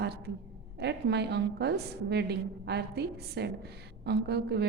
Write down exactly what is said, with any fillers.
Aarti, at my uncle's wedding, Aarti said. Uncle के